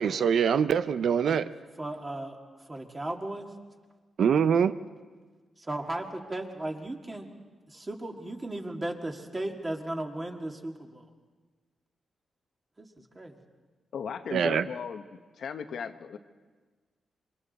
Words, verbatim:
So yeah, I'm definitely doing that. For uh for the Cowboys? Mm-hmm. So hypothetically, like you can super you can even bet the state that's gonna win the Super Bowl. This is crazy. Oh, I can yeah. bet well technically I